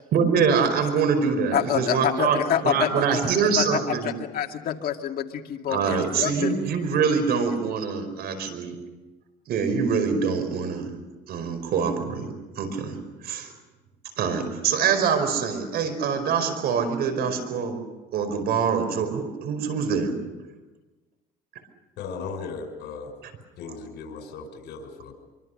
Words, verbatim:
But yeah, I, I'm going to do that because when I thought, when I, when I hear something, I'm trying to answer that question, but you keep on. Uh, see, you, you really don't want to actually. Yeah, you really don't want to um, cooperate. Okay. All right. So as I was saying, hey, uh, Dashaqual, are you there, Dashaqual, or Gabar, or Joe? Who's who's there? God, I'm here. Uh, things to get myself together for